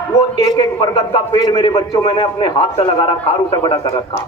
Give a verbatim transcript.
वो एक एक बरगद का पेड़ मेरे बच्चों मैंने अपने हाथ से लगा रखा और उसे बड़ा कर रखा।